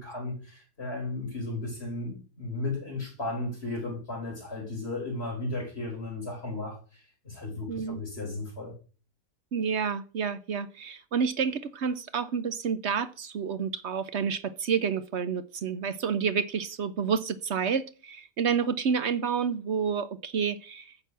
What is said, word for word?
kann, der einem irgendwie so ein bisschen mit entspannt, während man jetzt halt diese immer wiederkehrenden Sachen macht, ist halt wirklich, Mhm. glaube ich, sehr sinnvoll. Ja, ja, ja. Und ich denke, du kannst auch ein bisschen dazu obendrauf deine Spaziergänge voll nutzen, weißt du, und dir wirklich so bewusste Zeit in deine Routine einbauen, wo okay,